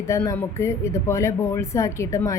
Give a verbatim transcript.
ഇതാ നമുക്ക് ഇതുപോലെ ബോൾസ് ആക്കിയിട്ട്